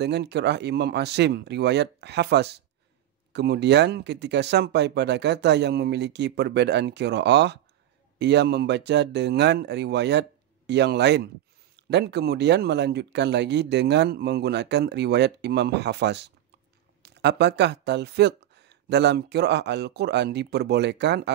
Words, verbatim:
dengan qiraah Imam Asim, riwayat Hafaz. Kemudian ketika sampai pada kata yang memiliki perbedaan qiraah, ia membaca dengan riwayat yang lain. Dan kemudian melanjutkan lagi dengan menggunakan riwayat Imam Hafaz. Apakah talfiq dalam qiraah Al-Quran diperbolehkan